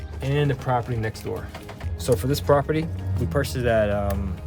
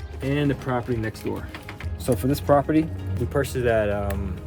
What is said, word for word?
and the property next door. So for this property, we purchased it at um,